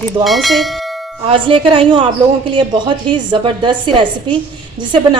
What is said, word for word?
दुआओं से आज लेकर आई हूँ आप लोगों के लिए बहुत ही ज़बरदस्त सी रेसिपी जिसे बना